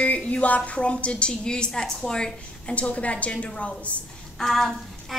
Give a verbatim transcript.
you are prompted to use that quote and talk about gender roles. Um,